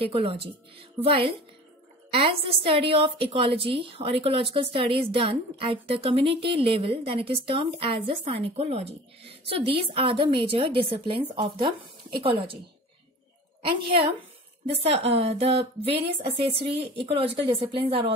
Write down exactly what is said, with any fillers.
ecology. While as the study of ecology or ecological study is done at the community level, then it is termed as the synecology. So these are the major disciplines of the ecology. And here the, uh, the various accessory ecological disciplines are also